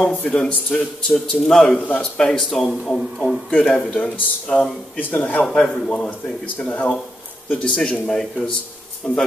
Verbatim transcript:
Confidence to, to, to know that that's based on, on, on good evidence um, is going to help everyone, I think. It's going to help the decision makers and those